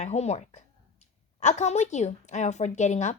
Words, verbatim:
my homework. I'll come with you, I offered, getting up.